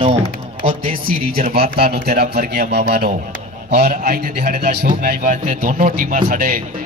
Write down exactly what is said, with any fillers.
और देसी रिजर्वाता नु तेरा वर्गिया मामा नो और अज दे दिहाड़े दा शो मैच वास्ते दोनों टीमां साडे